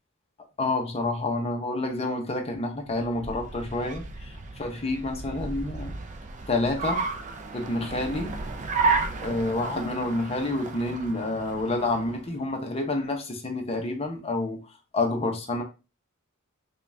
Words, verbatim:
اه بصراحة، وانا بقول لك زي ما قلت لك ان احنا كعيلة مترابطة شوية. ففي مثلا ثلاثة ابن خالي، آه، واحد منهم ابن خالي واتنين آه، ولاد عمتي، هم تقريبا نفس سني تقريبا او اكبر سنة.